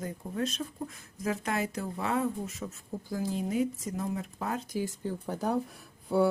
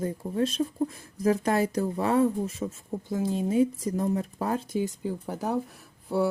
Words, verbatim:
велику вишивку. Звертайте увагу, щоб в купленій нитці номер партії співпадав